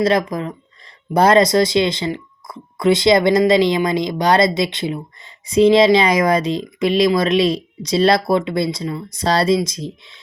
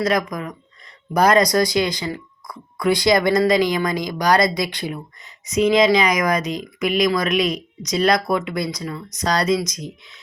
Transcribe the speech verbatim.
కేంద్రపురం bar association కృషి అభినందనీయమని bar అధ్యక్షులు సీనియర్ న్యాయవాది పిల్లి మురళి జిల్లా కోర్టు బెంచ్ను సాధించి